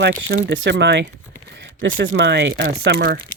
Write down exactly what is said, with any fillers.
collection. This are my, this is my uh, summer